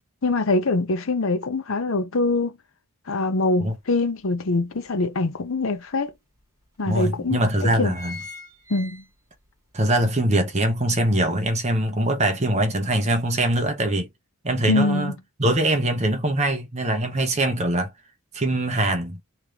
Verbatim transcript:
Nhưng mà thấy kiểu những cái phim đấy cũng khá là đầu tư, à, màu Đúng không? phim rồi thì kỹ xảo điện ảnh cũng đẹp phết, mà Đúng thấy rồi, nhưng cũng mà thật cái ra kiểu. là Ừ. thật ra là phim Việt thì em không xem nhiều ấy. Em xem có mỗi vài phim của anh Trấn Thành, xem em không xem nữa, tại vì em thấy Ừ. nó, đối với em thì em thấy nó không hay, nên là em hay xem kiểu là phim Hàn.